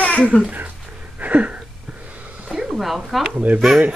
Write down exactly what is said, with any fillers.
You're welcome. Well, they're very